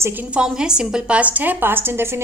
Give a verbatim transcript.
second form है, simple past है, past indefinite